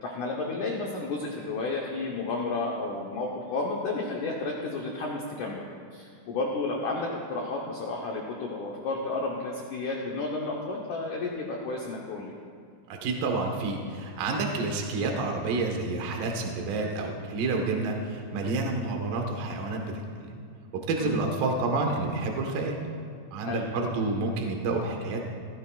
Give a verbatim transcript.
فإحنا لمّا بنلاقي مثلًا جزء في الرواية فيه مغامرة أو موقف غامض، ده بيخلّيها تركّز وتتحمس تكمّل. وبرضه لو عندك اقتراحات بصراحة لكتب أو أفكار تقرّب الكلاسيكيات للنوع ده من الأطفال، فيا ريت يبقى كويس إنك تقول لي. أكيد طبعًا في، عندك كلاسيكيات عربية زي رحلات سندباد أو ليلى ودمنة مليانة مغامرات وحيوانات بتتكلم، وبتجذب الأطفال طبعًا اللي بيحبوا الخيال. عندك حلو. برضه ممكن يبدأوا بحكايات